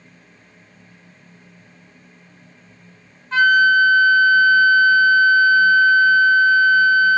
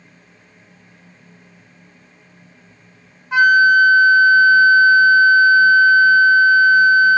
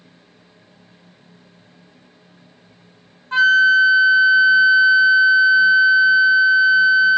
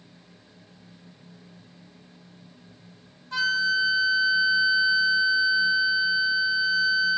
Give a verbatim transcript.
(no speech)